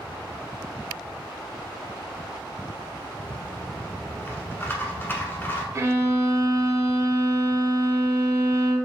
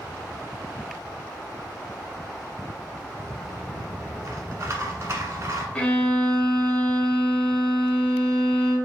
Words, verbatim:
(no speech)